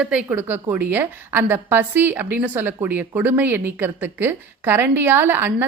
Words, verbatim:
கொடுக்கக்கூடிய அந்த பசி அப்படின்னு சொல்லக்கூடிய கொடுமையை நீக்கிறதுக்கு கரண்டியால அன்ன